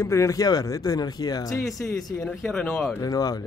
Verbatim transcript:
Siempre energía verde, esto es energía... Sí, sí, sí, energía renovable. Renovable.